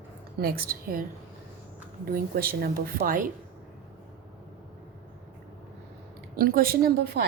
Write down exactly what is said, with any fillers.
Next, here doing question number five. In question number five,